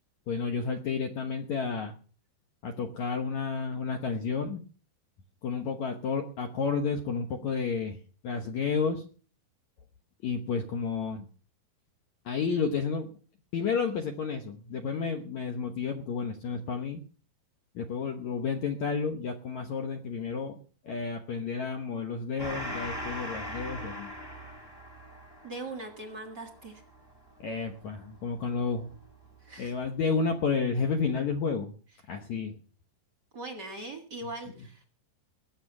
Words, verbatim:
Pues no, yo salté directamente a, a tocar una, una canción con un poco de ator- acordes, con un poco de rasgueos y pues como ahí lo estoy haciendo, primero empecé con eso, después me, me desmotivé porque bueno, esto no es para mí, después vol- volví a intentarlo ya con más orden, que primero eh, aprender a mover los dedos, ya después los rasgueos y así. De una te mandaste. Epa, como cuando eh, vas de una por el jefe final del juego, así. Buena, ¿eh? Igual.